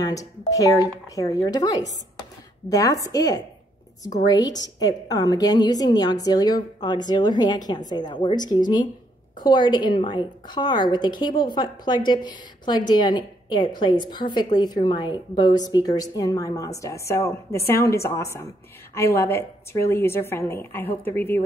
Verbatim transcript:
and pair, pair your device. That's it. It's great. It, um, again, using the auxiliary, auxiliary, I can't say that word, excuse me, cord in my car with the cable plugged it, plugged in, it plays perfectly through my Bose speakers in my Mazda. So the sound is awesome. I love it. It's really user-friendly. I hope the review